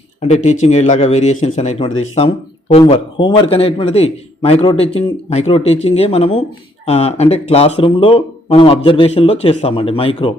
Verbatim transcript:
అంటే teaching aid లాగా variations అనేటువంటిది ఇస్తాము. హోంవర్క్ హోంవర్క్ అనేటువంటిది మైక్రో టీచింగ్ మైక్రో టీచింగే మనము అంటే క్లాస్ రూమ్లో మనం అబ్జర్వేషన్లో చేస్తామండి. మైక్రో